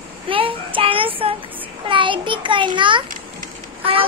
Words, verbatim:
मेरे channel subscribe भी करना।